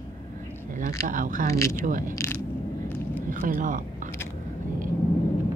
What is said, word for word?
เสร็จแล้วก็เอาข้างนี้ช่วยค่อยๆลอก